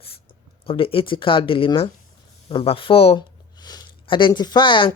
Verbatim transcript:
of the ethical dilemma. Number four, identify and